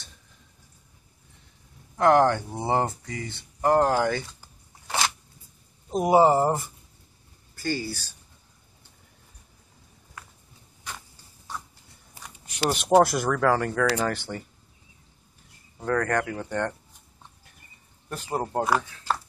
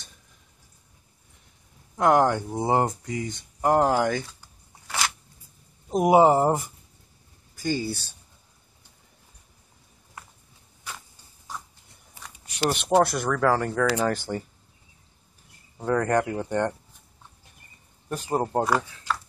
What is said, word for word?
I love peas. I love peas. So the squash is rebounding very nicely. I'm very happy with that. This little bugger